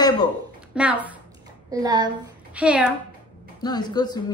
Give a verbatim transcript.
Table. Mouth. Love. Hair. No, it's good to me.